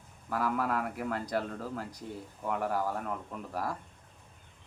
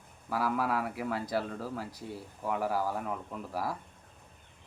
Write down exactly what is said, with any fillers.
మన అమ్మ నాన్నకి మంచి అల్లుడు మంచి కోళ్ళ రావాలని వాళ్ళకుంటుందా?